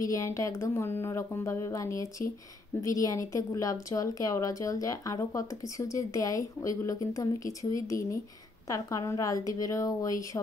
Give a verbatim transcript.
বিরিয়ানিটা একদম অন্যরকমভাবে বানিয়েছি। বিরিয়ানিতে গোলাপ জল, কেওড়া জল যায়, আরও কত কিছু যে দেয়, ওইগুলো কিন্তু আমি কিছুই দিইনি। তার কারণ রাজদীপেরও ওই সব